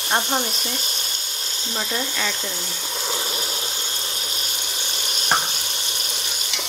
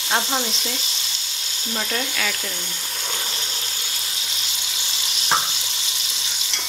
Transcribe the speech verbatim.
अब हम इसमें मटर ऐड करेंगे।